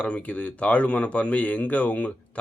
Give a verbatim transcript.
ஆரம்பிக்குது. தாழ்வு மனப்பான்மை எங்கே உங்க